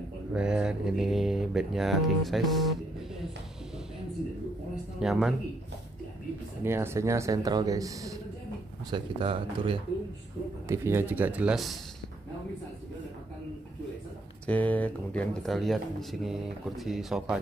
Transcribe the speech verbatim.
Dan ini bednya king size, nyaman. Ini A C nya sentral guys, bisa kita atur ya. T V nya juga jelas. Oke, kemudian kita lihat di sini kursi sofa.